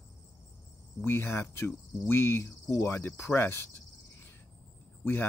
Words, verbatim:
we have to, we who are depressed, we have